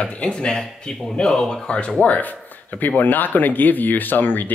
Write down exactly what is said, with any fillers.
of the internet, people know what cards are worth. So people are not going to give you some ridiculous